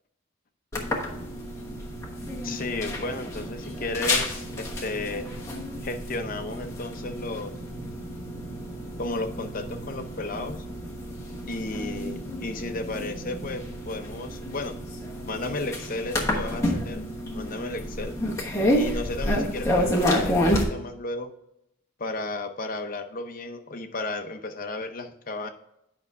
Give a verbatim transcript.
Sí, bueno, entonces si quieres, este, gestionamos entonces los, como los contactos con los pelados y, y si te parece, pues podemos, bueno, mándame el Excel ese que vas a hacer, mándame el Excel. Okay. Y no sé también uh, si quieres that was a mark one. Más luego para, para hablarlo bien y para empezar a ver las, caba-